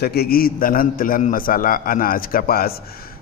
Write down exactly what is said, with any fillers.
टकेगी दलहन तिलहन मसाला अनाज कपास